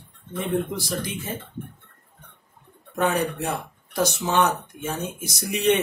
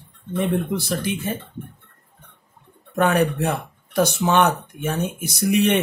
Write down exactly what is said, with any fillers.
में बिल्कुल सटीक है। प्राणेभ्यः तस्मात् यानी इसलिए